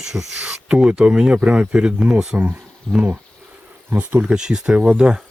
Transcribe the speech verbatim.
Что это у меня прямо перед носом дно? Настолько чистая вода.